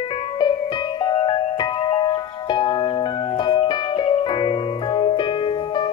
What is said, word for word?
(no speech)